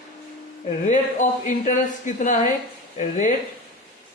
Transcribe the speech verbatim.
rate of interest कितना है, rate